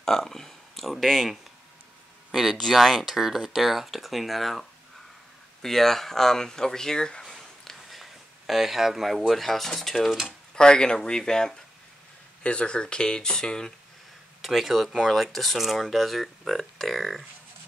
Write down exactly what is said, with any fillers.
Um, oh dang. Made a giant turd right there. I'll have to clean that out. But yeah, um, over here, I have my Woodhouse's toad. Probably going to revamp his or her cage soon to make it look more like the Sonoran Desert, but they're